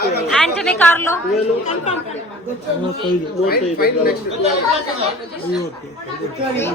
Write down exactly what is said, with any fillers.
Anthony Carlo. Confirm.